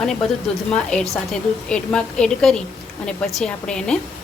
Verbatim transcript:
અને બધું દૂધમાં એડ સાથે દૂધ એડમાં એડ કરી અને પછી આપણે એને